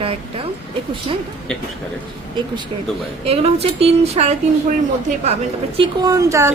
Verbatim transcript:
একটা একুশ না একুশ ক্যারেট একুশ ক্যারেট এগুলো হচ্ছে তিন সাড়ে তিন ভরির মধ্যেই পাবেন। তারপরে চিকন যারা